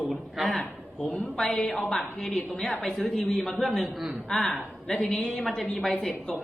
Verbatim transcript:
ศูนย์อ่าผมไปเอาบัตรเครดิตตรงนี้ไปซื้อทีวีมาเครื่องหนึ่งอ่าและทีนี้มันจะมีใบเสร็จส่ง